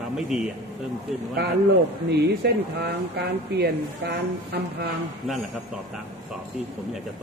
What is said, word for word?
ไม่ดีเพิ่มขึ้นการหลบหนีเส้นทางการเปลี่ยนการอำพรางนั่นแหละครับตอบตามตอบที่ผมอยากจะ